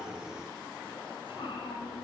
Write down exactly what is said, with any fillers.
(no speech)